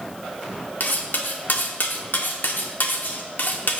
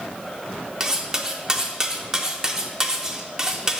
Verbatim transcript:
(no speech)